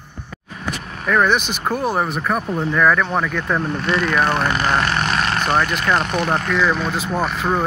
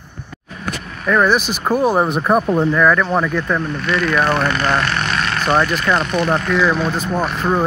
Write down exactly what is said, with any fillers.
Anyway, this is cool. There was a couple in there. I didn't want to get them in the video, and uh, so I just kind of pulled up here and we'll just walk through it.